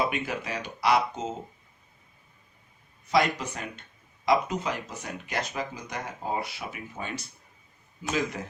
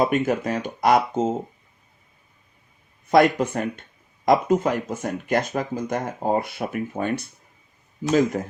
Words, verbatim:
Shopping करते हैं तो आपको five percent up to five percent cashback मिलता है और शॉपिंग पॉइंट्स मिलते हैं।